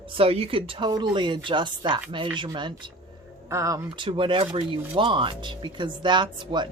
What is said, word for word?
So you could totally adjust that measurement um, to whatever you want, because that's what